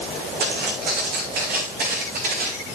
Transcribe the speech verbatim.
(no speech)